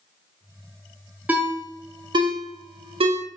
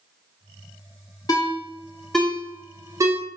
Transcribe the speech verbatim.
(no speech)